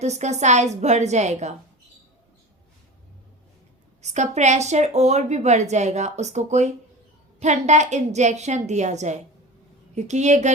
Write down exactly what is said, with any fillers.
तो उसका साइज बढ़ जाएगा, उसका प्रेशर और भी बढ़ जाएगा, उसको कोई ठंडा इंजेक्शन दिया जाए, क्योंकि ये